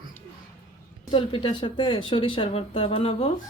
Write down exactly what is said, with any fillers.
চিতল পিঠার সাথে সরিষার ভর্তা বানাবো।